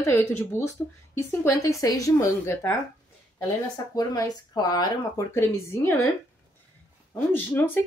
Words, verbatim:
cinquenta e oito de busto e cinquenta e seis de manga, tá? Ela é nessa cor mais clara, uma cor cremezinha, né? Um, não sei